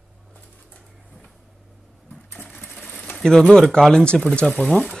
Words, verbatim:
இது வந்து ஒரு கால் இன்ச்சு பிடிச்சா போதும்.